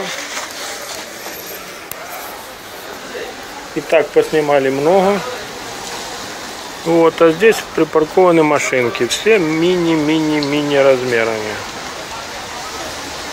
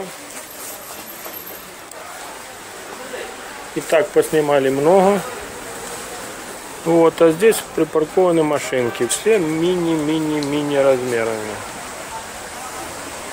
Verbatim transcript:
И так поснимали много. Вот, а здесь припаркованы машинки. Все мини-мини-мини размерами.